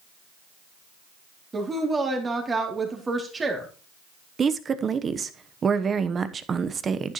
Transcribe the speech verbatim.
So who will I knock out with the first chair? These good ladies were very much on the stage.